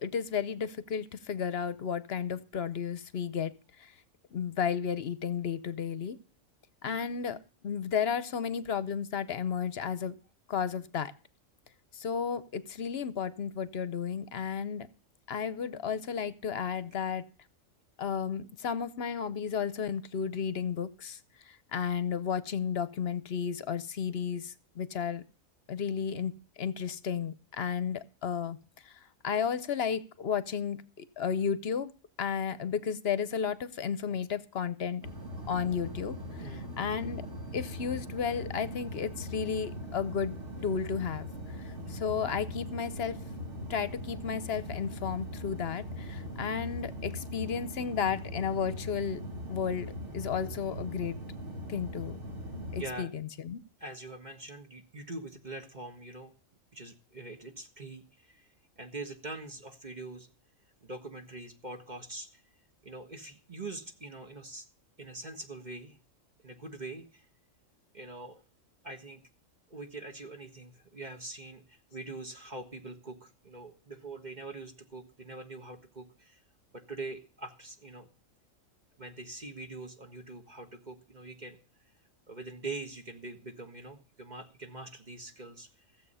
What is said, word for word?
it is very difficult to figure out what kind of produce we get while we are eating day to daily. And uh, there are so many problems that emerge as a cause of that. So it's really important what you're doing. And I would also like to add that um, some of my hobbies also include reading books and watching documentaries or series, which are really in- interesting. And uh, I also like watching uh, YouTube uh, because there is a lot of informative content on YouTube. And if used well, I think it's really a good tool to have. So I keep myself, try to keep myself informed through that. And experiencing that in a virtual world is also a great thing to Yeah, experience, you know. as you have mentioned, You- YouTube is a platform, you know, which is it, it's free, and there's a tons of videos, documentaries, podcasts. You know, if used, you know, you know, s- in a sensible way, in a good way, you know, I think we can achieve anything. We have seen videos how people cook. You know, before they never used to cook, they never knew how to cook, but today, after s- you know, when they see videos on YouTube how to cook, you know, you can within days you can be, become, you know, you can, ma- you can master these skills.